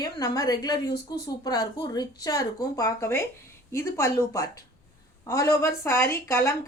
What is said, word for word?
நம்ம ரெகுலர் யூஸ்க்கு சூப்பராக இருக்கும், ரிச்சாக இருக்கும் பார்க்கவே. இது பல்லு பார்ட். ஆல் ஓவர் சாரி கலம்